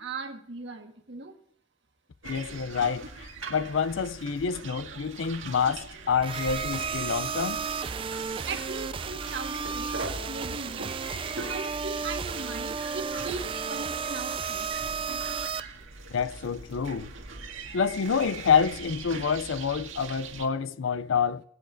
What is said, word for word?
our world, you know. Yes, you're right. But once a serious note, you think masks are here to stay long term? At least in some cities, maybe yes. Honestly, I don't mind. It keeps pollution outside. That's so true. Plus, you know, it helps introverts avoid avoid small talk.